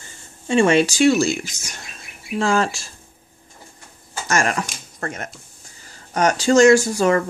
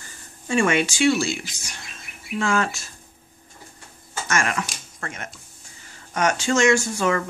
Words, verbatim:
Anyway, two leaves. Not, I don't know, forget it. Uh, two layers of Zorb